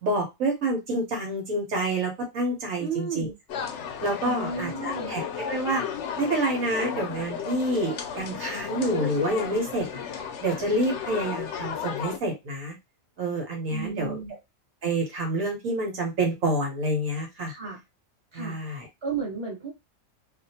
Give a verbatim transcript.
บอกด้วยความจริงจัง จริงใจ แล้วก็ตั้งใจอืม จริง ๆ แล้วก็อาจจะแท็กไปด้วยว่า "ไม่เป็นไรนะ เดี๋ยวงานที่ยังค้างอยู่ หรือว่ายังไม่เสร็จอะ เดี๋ยวจะรีบพยายามทำส่งให้เสร็จนะ เออ อันเนี้ยเดี๋ยว เดี๋ยวไปทำเรื่องที่มันจำเป็นก่อน" อะไรเงี้ยค่ะ ค่ะ ใชค่ะ ่ ก็เหมือน เหมือน พ